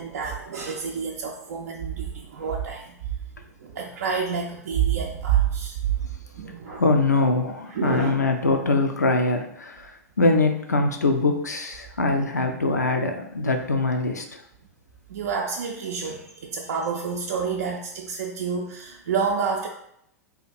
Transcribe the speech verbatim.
that resilience of women during wartime. I cried like a baby at parts. Oh no, I'm a total crier. When it comes to books, I'll have to add that to my list. You absolutely should. It's a powerful story that sticks with you long after